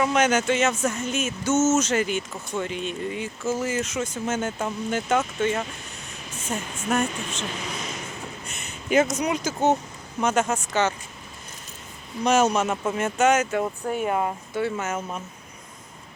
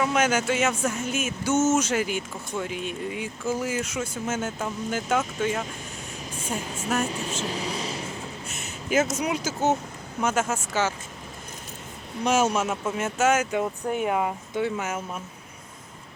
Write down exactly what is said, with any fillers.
Про мене, то я взагалі дуже рідко хворію. І коли щось у мене там не так, то я все, знаєте, вже. Як з мультику Мадагаскар. Мелмана, пам'ятаєте? Оце я, той Мелман.